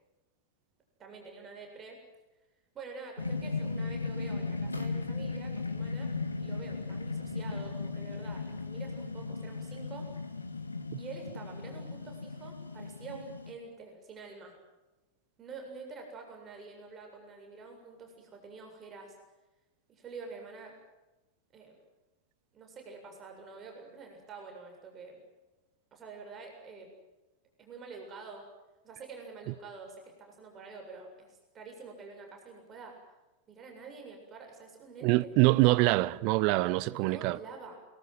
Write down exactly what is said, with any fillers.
también tenía una depre. Bueno, nada, cuestión que yo una vez lo veo en la casa de mi familia, con mi hermana, y lo veo tan disociado, como que de verdad, la familia somos pocos, éramos cinco, y él estaba mirando un punto fijo, parecía un ente, sin alma. No, no interactuaba con nadie, no hablaba con nadie, miraba un punto fijo, tenía ojeras. Y yo le digo a mi hermana, eh, no sé qué le pasa a tu novio, pero no está bueno esto que... O sea, de verdad, eh, es muy mal educado. O sea, sé que no es de mal educado, sé que está pasando por algo, pero es rarísimo que él venga a casa y no pueda mirar a nadie ni actuar. O sea, es un nene. No, no hablaba, no hablaba, no se comunicaba. No hablaba.